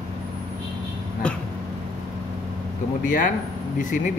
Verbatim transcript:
Nah, kemudian di sini